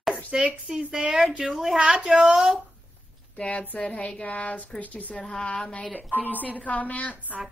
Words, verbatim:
Dixie's there. Julie, hi, Joel. Dad said, hey, guys. Christy said hi. Made it. Can you see the comments? Hi.